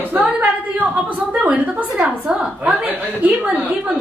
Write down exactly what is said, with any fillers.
नौनीबाट त यो अपसाउँदै होइन त कसरी आउँछ? अनि इभन इभन